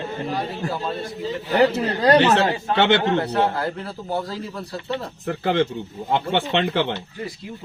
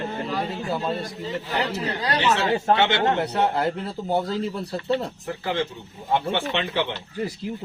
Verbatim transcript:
हमारे स्कीम में कब अप्रूव? ऐसा आए बिना तो मुआवजा ही नहीं बन सकता ना सर। कब अप्रूव हुआ? आपके पास फंड कब आए? जो स्कीम